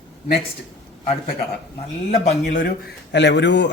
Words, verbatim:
next അടുത്ത colour നല്ല ഭംഗിയുള്ളൊരു അല്ലെ ഒരു